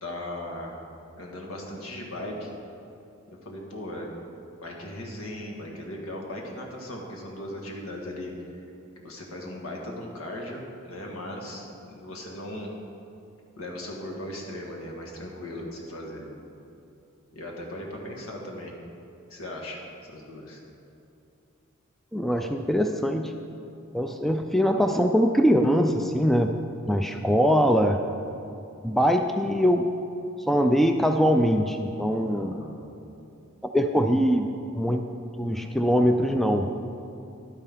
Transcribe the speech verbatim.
tá andando bastante de bike. Eu falei, pô, é, bike é resenha, bike é legal, bike e natação, porque são duas atividades ali que você faz um baita de um cardio, né? Mas você não leva o seu corpo ao extremo ali, é mais tranquilo de se fazer. E eu até parei pra pensar também. O que você acha dessas duas? Eu acho interessante. Eu, eu fiz natação quando criança, assim, né? Na escola. Bike eu só andei casualmente, então não percorri muitos quilômetros, não.